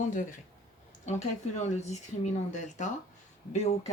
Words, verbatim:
degrés. En calculant le discriminant delta, B O